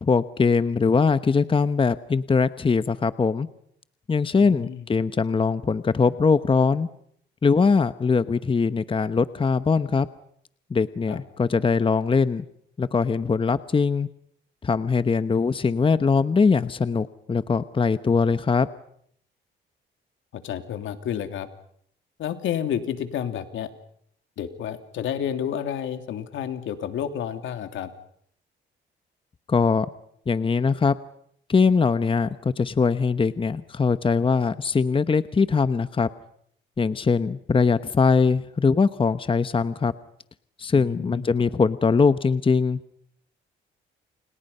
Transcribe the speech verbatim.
พวกเกมหรือว่ากิจกรรมแบบอินเตอร์แอคทีฟอะครับผมอย่างเช่นเกมจำลองผลกระทบโลกร้อนหรือว่าเลือกวิธีในการลดคาร์บอนครับเด็กเนี่ยก็จะได้ลองเล่นแล้วก็เห็นผลลัพธ์จริงทำให้เรียนรู้สิ่งแวดล้อมได้อย่างสนุกแล้วก็ไกลตัวเลยครับ เข้าใจเพิ่มมากขึ้นเลยครับแล้วเกมหรือกิจกรรมแบบเนี้ยเด็กว่าจะได้เรียนรู้อะไรสำคัญเกี่ยวกับโลกร้อนบ้างอะครับก็อย่างนี้นะครับเกมเหล่าเนี้ยก็จะช่วยให้เด็กเนี่ยเข้าใจว่าสิ่งเล็กๆที่ทำนะครับอย่างเช่นประหยัดไฟหรือว่าของใช้ซ้ำครับซึ่งมันจะมีผลต่อโลกจริง